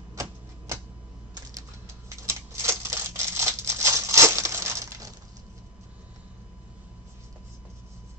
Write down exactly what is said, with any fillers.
(no speech)